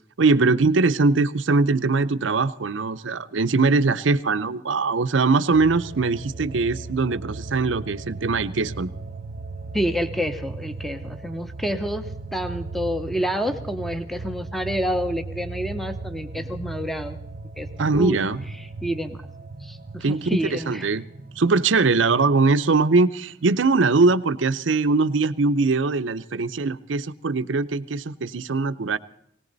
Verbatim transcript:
Oye, pero qué interesante justamente el tema de tu trabajo, ¿no? O sea, encima eres la jefa, ¿no? Wow, o sea, más o menos me dijiste que es donde procesan lo que es el tema del queso, ¿no? Sí, el queso, el queso. Hacemos quesos tanto hilados como es el queso mozzarella, doble crema y demás, también quesos madurados, queso Ah, azul mira, y demás. qué, qué Sí, es- interesante. Súper chévere, la verdad, con eso. Más bien, yo tengo una duda porque hace unos días vi un video de la diferencia de los quesos, porque creo que hay quesos que sí son naturales